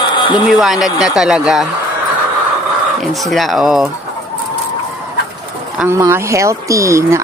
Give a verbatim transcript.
lumiwanag na talaga. Yan sila, oh. Ang mga healthy na